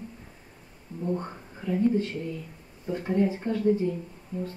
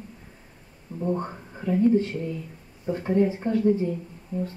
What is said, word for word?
Бог храни дочерей, повторять каждый день не устанет.